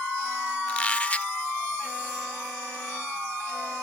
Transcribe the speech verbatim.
(no speech)